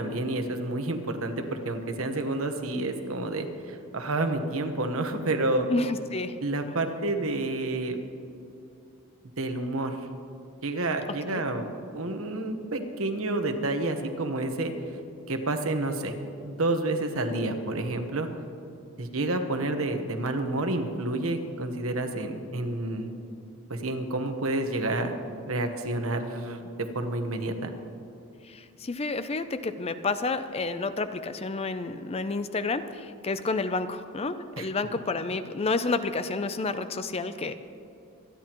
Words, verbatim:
también, y eso es muy importante porque aunque sean segundos, sí es como de, ajá, mi tiempo, ¿no? Pero Sí. la parte de del humor, llega Okey. llega un pequeño detalle así como ese que pase, no sé, dos veces al día, por ejemplo, ¿te llega a poner de de mal humor? ¿Influye, consideras, en en, pues sí, en cómo puedes llegar a reaccionar de forma inmediata? Sí, fi fíjate que me pasa en otra aplicación, no en no en Instagram, que es con el banco, ¿no? El banco para mí no es una aplicación, no es una red social que